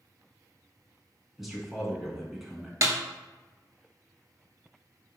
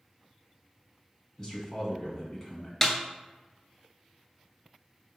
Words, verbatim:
Mister Fothergill had become